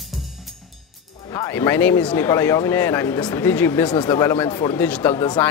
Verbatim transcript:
Hi, my name is Nicola Iovine and I'm the Strategic Business Development for Digital Design